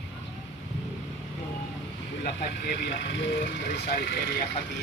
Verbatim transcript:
Bulacan area ngayon, Rizal area kami.